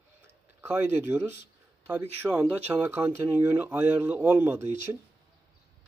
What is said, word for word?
Kaydediyoruz. Tabii ki şu anda çanak antenin yönü ayarlı olmadığı için